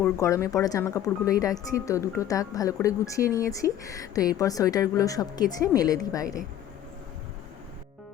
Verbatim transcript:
ওর গরমে পড়া জামা কাপড়গুলোই রাখছি, তো দুটো তাক ভালো করে গুছিয়ে নিয়েছি। তো এরপর সোয়েটারগুলো সব কেচে মেলে দিই বাইরে।